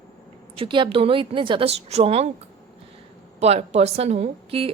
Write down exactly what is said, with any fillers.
क्योंकि आप दोनों इतने ज़्यादा स्ट्रॉन्ग पर्सन हो कि